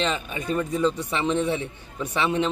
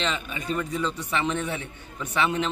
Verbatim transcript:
ultimate दिलं होतं, सहा महिने झाले, पण सहा महिन्या